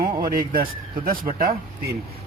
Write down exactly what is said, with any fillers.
और एक दस, तो दस बटा तीन।